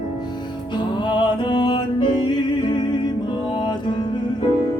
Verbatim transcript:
하나님 아들